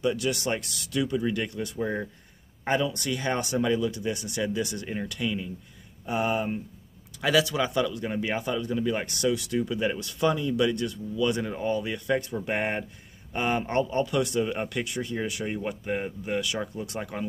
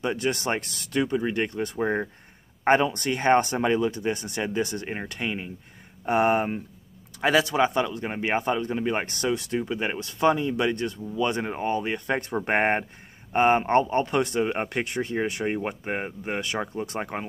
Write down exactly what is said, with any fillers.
but just like stupid ridiculous, where I don't see how somebody looked at this and said this is entertaining. Um, I, that's what I thought it was going to be. I thought it was going to be like so stupid that it was funny, but it just wasn't at all. The effects were bad. Um, I'll, I'll post a, a picture here to show you what the, the shark looks like online.